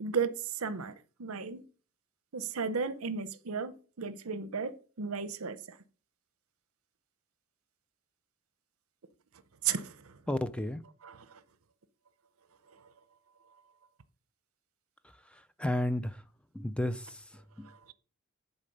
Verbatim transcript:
it gets summer, while the southern hemisphere gets winter, and vice versa. Okay. And this